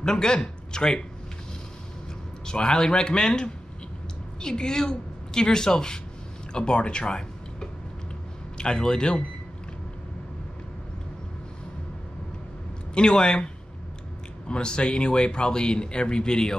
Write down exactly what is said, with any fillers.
But I'm good. It's great. So I highly recommend you, you give yourself a bar to try. I really do. Anyway, I'm gonna say anyway probably in every video.